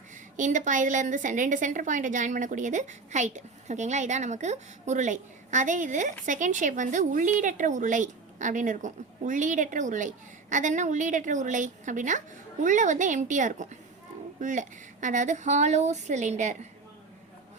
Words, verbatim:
இந்த இதில் இருந்து ரெண்டு சென்டர் பாயிண்ட்டை ஜாயின் பண்ணக்கூடியது ஹைட். ஓகேங்களா, இதான் நமக்கு உருளை. அதே இது செகண்ட் ஷேப் வந்து உள்ளீடற்ற உருளை அப்படின்னு இருக்கும். உள்ளீடற்ற உருளை அது என்ன உள்ளீடற்ற உருளை அப்படின்னா உள்ளே வந்து எம்டியாக இருக்கும். உள்ள அதாவது ஹாலோ சிலிண்டர்.